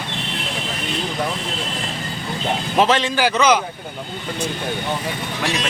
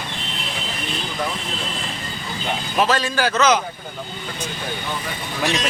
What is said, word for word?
mobile ಇಂದ ಗುರು ಬನ್ನಿ ಬನ್ನಿ